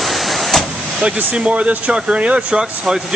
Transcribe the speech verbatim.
If you'd like to see more of this truck or any other trucks, all you have to do